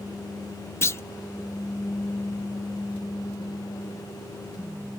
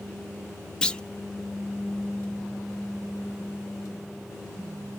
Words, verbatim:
(no speech)